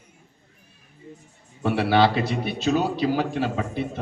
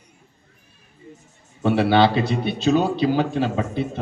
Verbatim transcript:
ಒಂದು ನಾಲ್ಕು ಜೊತೆ ಚಲೋ ಕಿಮ್ಮತ್ತಿನ ಬಟ್ಟೆ